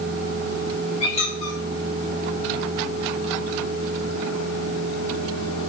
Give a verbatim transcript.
(no speech)